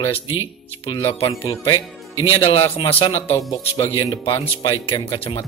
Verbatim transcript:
Full H D sepuluh delapan puluh p. Ini adalah kemasan atau box bagian depan spy cam kacamata